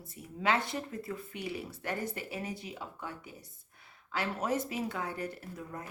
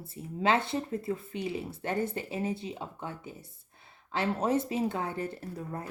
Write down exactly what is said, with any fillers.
Match it with your feelings. That is the energy of goddess. I'm always being guided in the right